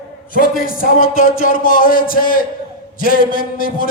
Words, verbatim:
সতীশ সামন্ত জন্ম হয়েছে যে মেদিনীপুরে।